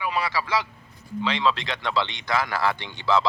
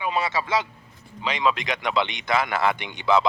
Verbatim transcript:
Mga ka-vlog, may mabigat na balita na ating ibaba